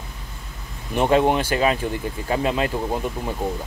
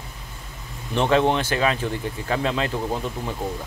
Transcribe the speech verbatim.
No caigo en ese gancho de que, que cambia esto, que cuánto tú me cobras.